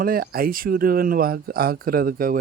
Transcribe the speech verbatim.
நம்மளே ஐஸ்வர்யவன் வாக்கு ஆக்குறதுக்காக